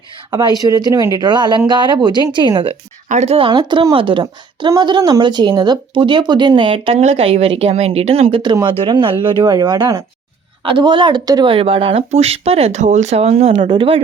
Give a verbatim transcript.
അപ്പോൾ ഐശ്വര്യത്തിന് വേണ്ടിയിട്ടുള്ള അലങ്കാര പൂജയും ചെയ്യുന്നത്. അടുത്തതാണ് ത്രിമധുരം. ത്രിമധുരം നമ്മൾ ചെയ്യുന്നത് പുതിയ പുതിയ നേട്ടങ്ങൾ കൈവരിക്കാൻ വേണ്ടിയിട്ട് നമുക്ക് ത്രിമധുരം നല്ലൊരു വഴിപാടാണ്. അതുപോലെ അടുത്തൊരു വഴിപാടാണ് പുഷ്പരഥോത്സവം എന്ന് പറഞ്ഞിട്ടൊരു വഴിപാട്.